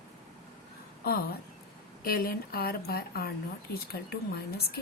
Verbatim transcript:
or ln r by r naught is equal to minus k.